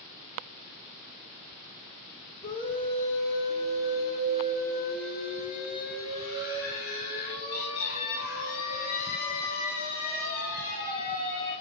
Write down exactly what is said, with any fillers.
(no speech)